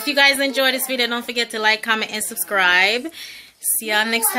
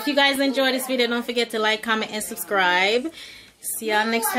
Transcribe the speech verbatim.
If you guys enjoyed this video, don't forget to like, comment, and subscribe. See y'all next time.